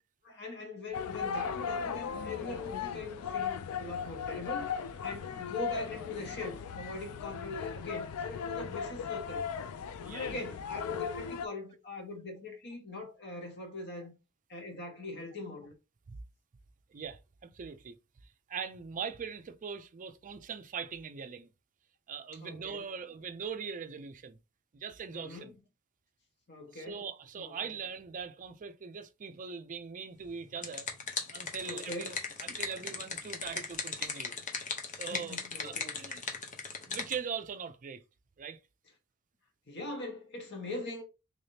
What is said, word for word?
and and when when that will happen, then everyone would be going to feel a lot more terrible and go back into the ship, avoiding conflict again. So it was a vicious circle. Yes. Again, I would definitely call it. I would definitely not uh, refer to it as an uh, exactly healthy model. Yeah, absolutely. And my parents' approach was constant fighting and yelling, uh, with Okay. no with no real resolution, just exhaustion. Mm-hmm. Okay. So so I Mm. learned that conflict is just people being mean to each other until every Okay. until everyone's too tired to continue. So, uh, Okay. which is also not great, right? Yeah, I mean, it's amazing.